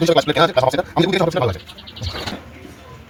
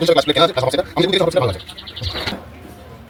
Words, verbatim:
Class plate কেনা আছে, class আছে, আমি কিন্তু ভালো আছে।